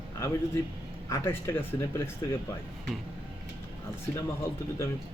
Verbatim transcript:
আমি যদি আঠাশ টাকা সিনেপ্লেক্স থেকে পাই আর সিনেমা হল থেকে যদি আমি